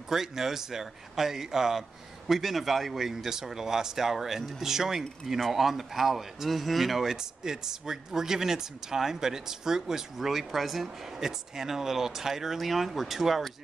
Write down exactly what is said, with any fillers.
Great nose there. I uh, we've been evaluating this over the last hour and mm-hmm. showing, you know, on the palate. Mm-hmm. You know, it's it's we're we're giving it some time, but its fruit was really present. It's tannin a little tighter, Leon. We're two hours in.